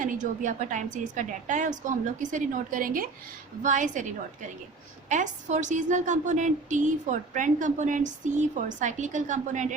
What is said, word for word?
यानी जो भी आपका टाइम सीरीज़ का डाटा है उसको हम लोग किससे डिनोट करेंगे, वाई से डिनोट करेंगे। S for seasonal component, T for trend component, C for cyclical component